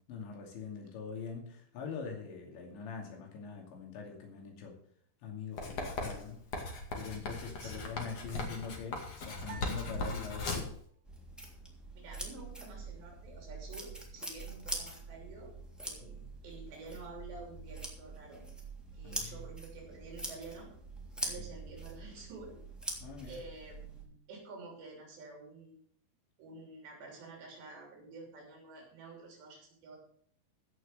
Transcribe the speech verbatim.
no nos reciben del todo bien. Hablo desde la ignorancia, más que nada de comentarios que me han hecho amigos que me y entonces por lo que me estoy diciendo que está para el lado sur. Mira, a mí me gusta más el norte, o sea el sur, si bien es un poco más cálido. Eh, el italiano habla un dialecto raro. Eh, yo, por ejemplo, que aprendí el italiano, no les entiendo al sur. Ah, eh, es como que, no sé, un, una persona que haya aprendido español neutro se vaya a Santiago